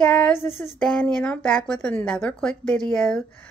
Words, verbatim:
Guys, this is Danny and I'm back with another quick video.